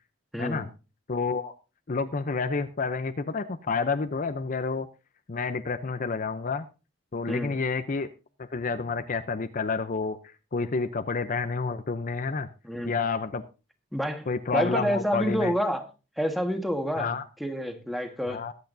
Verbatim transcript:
है ना। हम्म। तो लोग तुमसे वैसे ही इंस्पायर रहेंगे, फिर पता है इसमें फायदा भी तो है, तुम कह रहे हो मैं डिप्रेशन में चला जाऊंगा, तो लेकिन हम्म। ये है कि उसमें फिर चाहे तुम्हारा कैसा भी कलर हो, कोई से भी कपड़े पहने हो तुमने, है ना, हम्म। या मतलब भाई, कोई भाई पर प्रॉब्लम हो ऐसा भी बॉडी तो में। होगा, ऐसा भी तो होगा हाँ कि लाइक हाँ